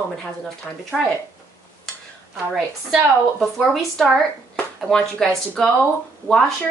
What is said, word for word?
home and has enough time to try it. All right, so before we start, I want you guys to go wash your